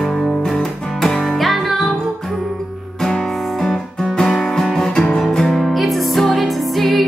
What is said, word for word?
(no speech)